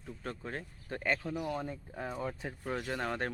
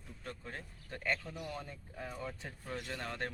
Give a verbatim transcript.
টুকটাক করে। তো এখনও অনেক অর্থের প্রয়োজন আমাদের